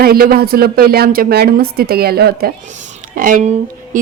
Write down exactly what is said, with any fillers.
राहिले बाजूला. पहिले आमच्या मॅडमच तिथे गेल्या होत्या. अँड